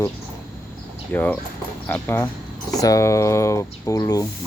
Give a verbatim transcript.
Yo apa sepuluh